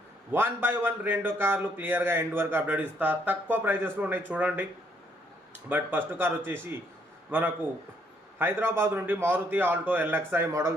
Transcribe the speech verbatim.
One by one రెండు కార్లు క్లియర్గా ఎండ్ వరకు అప్డేట్ ఇస్తా. తక్కువ ప్రైజెస్లో ఉన్నాయి చూడండి. బట్ ఫస్ట్ కార్ వచ్చేసి మనకు హైదరాబాద్ నుండి మారుతి ఆల్టో ఎల్ఎక్స్ఐ మోడల్